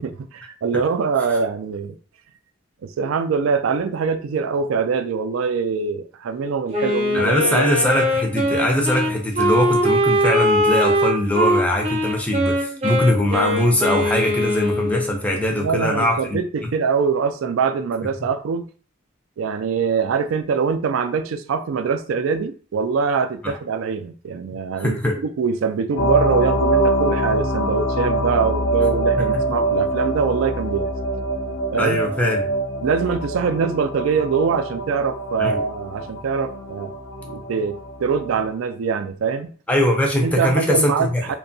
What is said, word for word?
اللي هو يعني بس الحمد لله اتعلمت حاجات كتير قوي في اعدادي والله. منهم الحلو انا بس عايز اسالك في حته عايز اسالك في حته اللي هو كنت ممكن فعلا تلاقي اطفال اللي هو عارف انت ماشي ب- ممكن يكون معاه موس او حاجه كده زي ما كان بيحصل في اعداد لا وكده، لا، انا اعرف ان. استفدت كتير قوي اصلا بعد المدرسه اخرج. يعني عارف انت لو انت ما عندكش اصحاب في مدرسه اعدادي والله هتتاخد على عينك، يعني هيمسكوك ويثبتوك بره وياخدوا منك كل حاجه، السندوتشات بقى والجو اللي احنا بنسمعه في الافلام ده والله كان بيحصل. فاهم؟ ايوه فاهم. لازم انت تصاحب ناس بلطجيه جوه عشان تعرف آه، عشان تعرف آه، ت- ترد على الناس دي يعني. فاهم؟ ايوه ماشي، انت انت كملت حصل اسئلتك. معاك